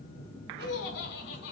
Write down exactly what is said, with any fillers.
(no speech)